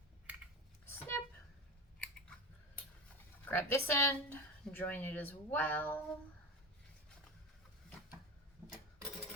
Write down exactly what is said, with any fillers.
snip. Grab this end, join it as well.